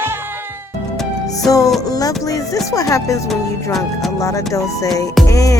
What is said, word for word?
So lovelies, this is what happens when you drunk a lot of Dulce and